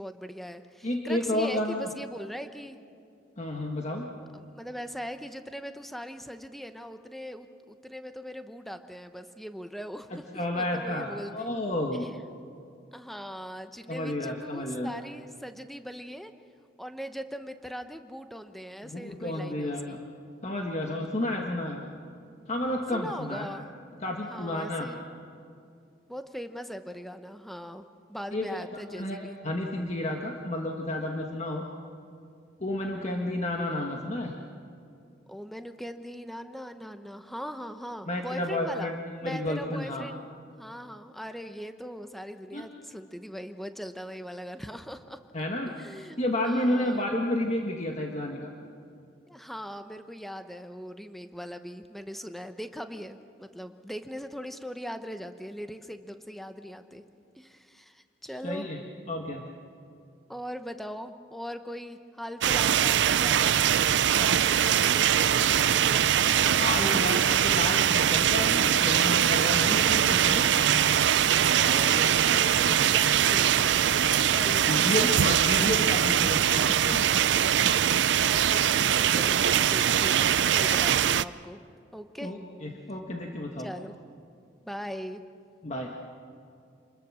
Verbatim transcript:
बहुत बढ़िया है। एक एक क्रक्स ये और है कि गाना। बस ये बोल रहा है कि हाँ हाँ बताओ। अ, मतलब ऐसा है कि जितने में तू सारी सजदी है ना उतने उत, उतने में तो मेरे बूट आते हैं, बस ये बोल रहा है वो। अच्छा मतलब वो वैसा। ये बोलती ओ हाँ जिन्ने समझ विच गया तू समझ गया। सारी सजदी बलिए और ने जत मित्रा दे बूट आਉਂਦੇ हैं, ऐसे बूट कोई ऑन लाइन है दिया। उसकी। समझ गया समझ सुना है सुना है। हाँ मतलब कम सुना सुना होगा। है। काफी हाँ पुराना ऐसे है। बहुत फेमस है पर ये गाना, हाँ बाद में एक आया और था गाना है जैजी भी। हनी सिंह हीरा का, मतलब कि शायद आपने सुना हो। ओ मैनू कहंदी नाना नाना सुना है। ओ मैनू कहंदी नाना नाना, हाँ हाँ हाँ मैं तेरा बॉयफ्रेंड वाला। बॉयफ्रेंड तू मेरी मैं तेरा गर्लफ्रेंड हाँ। बॉयफ्रेंड। हाँ हाँ अरे ये तो सारी दुनिया सुनती थी भाई, बहुत चलता था ये वाला गाना। है ना। ये बाद में इन्होंने हाँ बॉलीवुड में रीमेक भी किया था इस गाने का। हाँ मेरे को याद है वो रीमेक वाला भी मैंने सुना है, देखा भी है। मतलब देखने से थोड़ी स्टोरी याद रह जाती है, लिरिक्स एकदम से याद नहीं आते। चलो। सही है। और क्या। और बताओ, और कोई हाल फिलहाल में आपका क्या चल रहा है, पढ़ाई लिखाई में बिजी हो या फिर हाँ काम में? मतलब फिलहाल तो चल रहा है, ट्रेनिंग कर रहा हूँ टीचर में। कैसी क्या ट्रेनिंग? वीडियो वीडियो एडिटिंग का। ओके ओके मैं देख के फिर बताती हूँ आपको। ओके। ओके ओके देख के बताओ। चलो बाय। बाय।